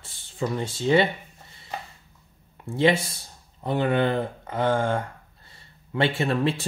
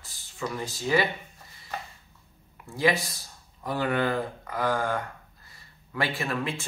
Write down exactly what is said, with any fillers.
from this year. Yes, I'm gonna uh, make an emitter